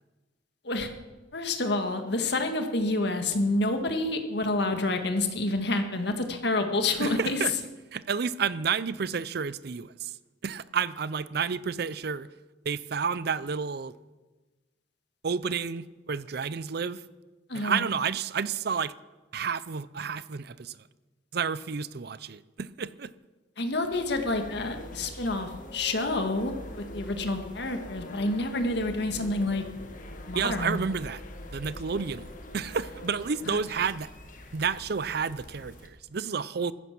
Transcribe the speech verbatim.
First of all, the setting of the U S, nobody would allow dragons to even happen. That's a terrible choice. At least I'm ninety percent sure it's the U S. I'm, I'm like ninety percent sure they found that little opening where the dragons live. And uh-huh. I don't know. I just I just saw like half of half of an episode because I refused to watch it. I know they did like a spin-off show with the original characters, but I never knew they were doing something like modern. Yes, I remember that. The Nickelodeon. But at least those had that. That show had the characters. This is a whole